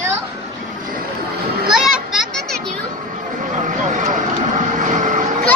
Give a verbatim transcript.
Oh, yeah, that's what to do.